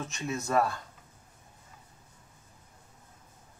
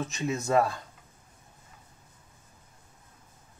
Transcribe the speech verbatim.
utilizar